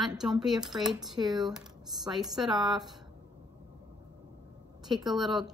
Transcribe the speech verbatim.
Don't be afraid to slice it off. Take a little